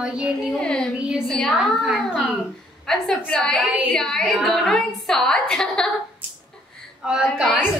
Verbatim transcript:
ये new movie है सलमान खान की। I'm surprised यार, दोनों एक साथ। और कास्ट